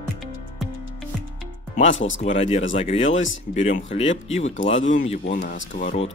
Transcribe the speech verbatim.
Масло в сковороде разогрелось, берем хлеб и выкладываем его на сковородку.